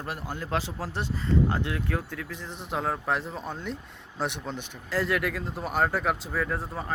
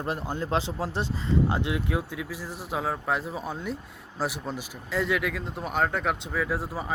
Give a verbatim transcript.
Only পাঁচশো পঞ্চাশ। আর যদি কেউ থ্রি পিস নিতে চাও তাহলে প্রাইস হবে অনলি নয়শো পঞ্চাশ টাকা। এই যে এটা কিন্তু তোমার আরেকটা কাট ছবি, এটা হচ্ছে তোমার